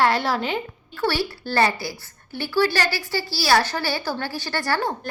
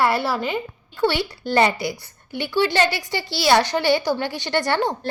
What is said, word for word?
নাইলনের liquid latex. Liquid ল্যাটেক্সটা কি আসলে তোমরা কি সেটা জানো?